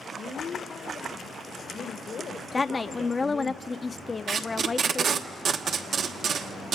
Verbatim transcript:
That night, when Marilla went up to the east gable, where a white face